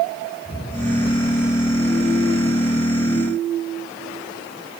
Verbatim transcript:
(no speech)